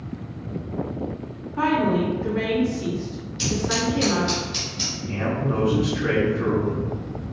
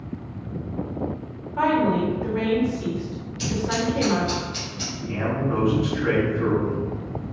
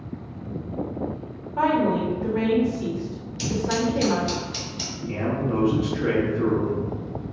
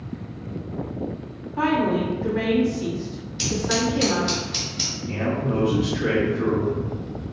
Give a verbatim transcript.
Finally, the rain ceased, the sun came out. The ample noses trailed through.